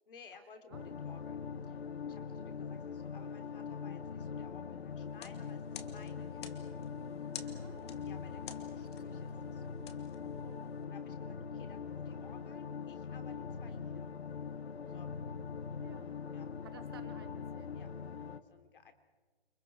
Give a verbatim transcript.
Ne, er wollte unbedingt Orgel. Ich habe zu dem gesagt, ich so: „Aber mein Vater war jetzt nicht so der Orgelmensch.“ „Nein, aber es ist meine Kirche.“ „Ja, bei der katholischen Kirche ist das so.“ Da habe ich gesagt: „Okay, dann du die Orgel, ich aber die zwei Lieder.“ So. Ja. Ja. Hat er's dann eingesehen? Ja, dann hat's dann geei